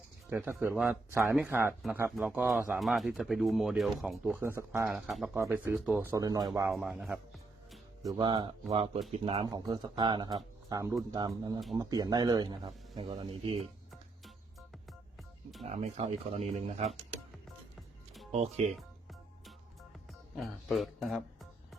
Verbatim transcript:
แต่ถ้าเกิดว่าสายไม่ขาดนะครับเราก็สามารถที่จะไปดูโมเดลของตัวเครื่องซักผ้านะครับแล้วก็ไปซื้อตัวโซเลนอยด์วาล์วมานะครับหรือว่าวาล์วเปิดปิดน้ำของเครื่องซักผ้านะครับตามรุ่นตามนั้นก็มาเปลี่ยนได้เลยนะครับในกรณีที่น้ำไม่เข้าอีกกรณีหนึ่งนะครับโอเคอ่าเปิดนะครับ